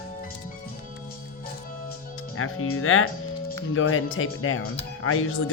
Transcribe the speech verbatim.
After you do that, you can go ahead and tape it down. I usually go